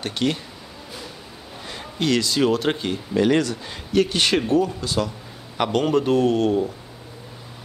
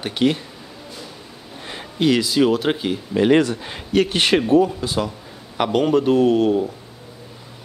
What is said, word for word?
aqui e esse outro aqui, beleza? E aqui chegou, pessoal, a bomba do